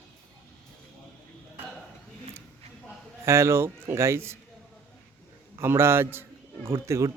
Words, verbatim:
hello guys, আমরা আজ ঘুরতে ঘুরতে